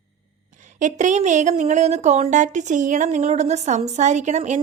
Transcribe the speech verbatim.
എത്രയും വേഗം നിങ്ങളെ ഒന്ന് കോൺടാക്റ്റ് ചെയ്യണം, നിങ്ങളോടൊന്ന് സംസാരിക്കണം